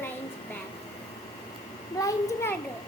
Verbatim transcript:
blind bag blind bag